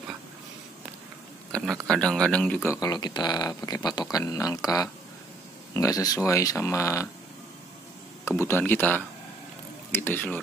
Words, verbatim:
apa. Karena kadang-kadang juga kalau kita pakai patokan angka nggak sesuai sama kebutuhan kita gitu seluruh.